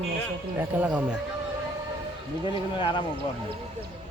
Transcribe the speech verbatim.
এক লাখ হবে বিকেলে কিন্তু আরাম হবো আপনি